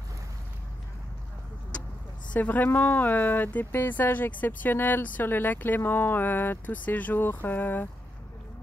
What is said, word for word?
C'est vraiment euh, des paysages exceptionnels sur le lac Léman euh, tous ces jours. Euh,